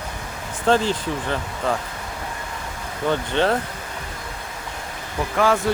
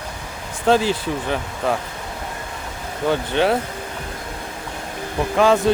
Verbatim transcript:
Старіші вже, так. Отже, показую.